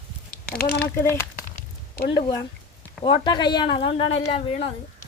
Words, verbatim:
അപ്പോൾ നമുക്കിത് കൊണ്ടുപോകാം. ഓട്ട കൈയാണ്, അതുകൊണ്ടാണ് എല്ലാം വീണത്.